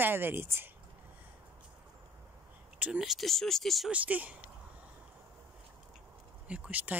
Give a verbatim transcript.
Peverice. Čujem nešto šušti, šušti. Neko šta je